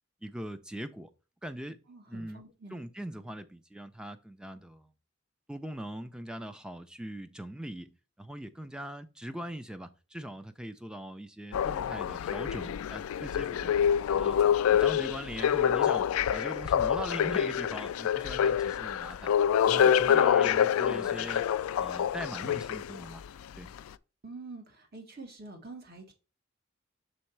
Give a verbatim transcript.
一个结果。我感觉，哦，很嗯，方便。这种电子化的笔记让它更加地多功能，更加地好去整理，然后也更加直观一些吧。至少它可以做到一些动态的调整，但最基础的，呃，可能章节管理，或者你想把这个东西挪到另外一个地方，你不需要用笔记本拿它，然后可能偶尔也做一些，呃，代码运行的功能吧，对。嗯，哎，确实哦，刚才听